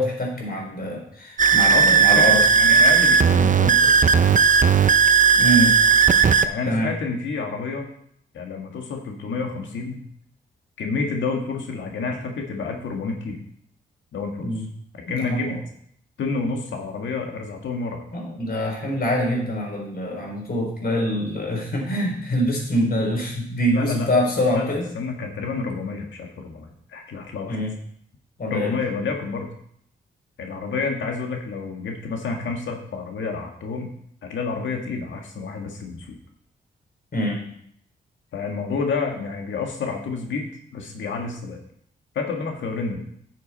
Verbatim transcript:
تحتك مع ال مع الأرض مع الأرض يعني عادي. امم يعني انا سمعت تمام ان في عربيه يعني لما توصل ثلاثمية وخمسين كميه الداون فورس اللي على الجناح الخلفي بتبقى ألف وأربعمية كيلو داون فورس، مم. اكنك جبت اه طن ونص على العربيه رزعتهم ورا. آه، ده حمل عالي جدا على ال- على الموتور، تلاقي ال- البستم لا لا بيدوس لا بتاع بسرعة لا لا كده. استنى، كان تقريبا أربعمية مش ألف وأربعمية، هتلخبط. مم. طب أربعمية إيه؟ وليكن برضه العربيه، انت عايز اقول لك لو جبت مثلا خمسه في عربيه لعبتهم هتلاقي العربيه تقيله عكس واحد بس اللي بيسوق. مم. فالموضوع ده يعني بيأثر على التوب سبيد بس بيعلي الثبات. فانت قدامك خيارين: